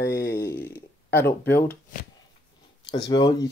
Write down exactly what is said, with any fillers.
a adult build as well. You